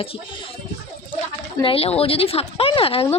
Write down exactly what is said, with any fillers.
রাখি, নাইলে ও যদি ফাঁক পায় না একদম